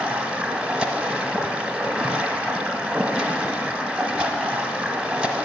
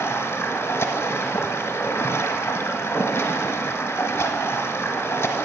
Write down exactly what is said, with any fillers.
(no speech)